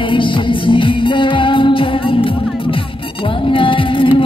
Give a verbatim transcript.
谁起了王者晚安